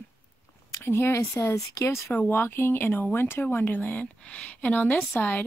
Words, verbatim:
And here it says, gifts for walking in a winter wonderland. And on this side,